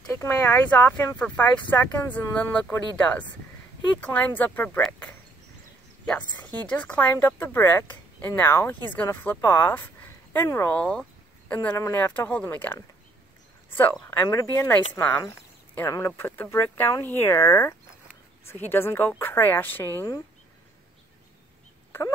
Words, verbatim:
Take my eyes off him for five seconds and then look what he does. He climbs up a brick. Yes, he just climbed up the brick and now he's going to flip off and roll and then I'm going to have to hold him again. So, I'm going to be a nice mom and I'm going to put the brick down here so he doesn't go crashing.